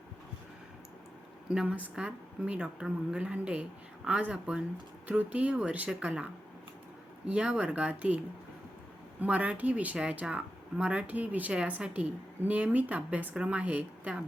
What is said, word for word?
नमस्कार, मी डॉक्टर मंगल हांडे. आज आपण तृतीय वर्ष कला या वर्गातील मराठी विषयाच्या मराठी विषयासाठी नियमित अभ्यासक्रम आहे त्या